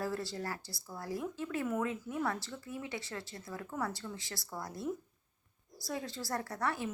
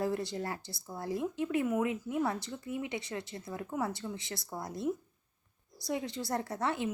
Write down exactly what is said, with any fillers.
Aloe vera gel add చేసుకోవాలి. ఇప్పుడు ఈ మూడింటిని మంచిగా క్రీమీ టెక్స్చర్ వచ్చేంత వరకు మంచిగా మిక్స్ చేసుకోవాలి. సో ఇక్కడ చూసారు కదా, ఈ